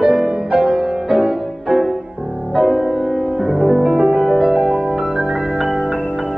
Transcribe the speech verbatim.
(no speech)